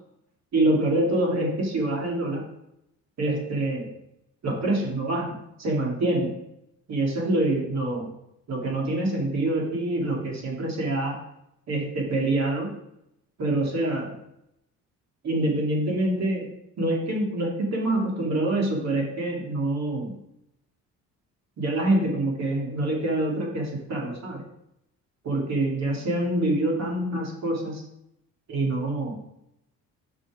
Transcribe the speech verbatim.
Y lo peor de todo es que si baja el dólar, este, los precios no bajan, se mantienen. Y eso es lo, lo, lo que no tiene sentido aquí, lo que siempre se ha este, peleado. Pero, o sea, independientemente, no es, que, no es que estemos acostumbrados a eso, pero es que no, ya la gente como que no le queda otra que aceptarlo, ¿sabes? Porque ya se han vivido tantas cosas y no,